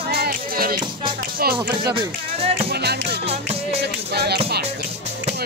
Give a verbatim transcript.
Non lo fai sapere.